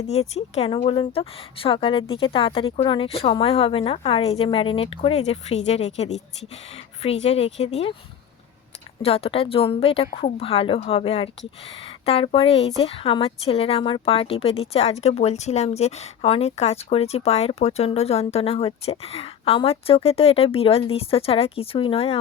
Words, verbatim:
দিয়েছি। কেন বলুন তো, সকালের দিকে তাড়াতাড়ি করে অনেক সময় হবে না। আর এই যে ম্যারিনেট করে এই যে ফ্রিজে রেখে দিচ্ছি। ফ্রিজে রেখে দিয়ে যতটা জমবে এটা খুব ভালো হবে আর কি। তারপরে এই যে আমার ছেলেরা আমার পা টিপে দিচ্ছে। আজকে বলছিলাম যে অনেক কাজ করেছি, পায়ের প্রচণ্ড যন্ত্রণা হচ্ছে। আমার চোখে তো এটা বিরল দৃশ্য ছাড়া কিছুই নয়।